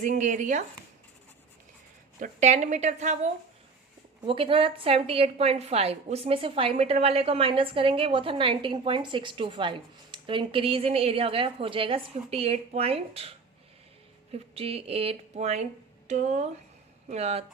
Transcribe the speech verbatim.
ring area तो ten metre था वो वो कितना था सेवेंटी एट पॉइंट फाइव, उसमें से फाइव मीटर वाले को माइनस करेंगे वो था nineteen point six to five, तो इंक्रीज इन एरिया हो गया हो जाएगा fifty eight point fifty eight point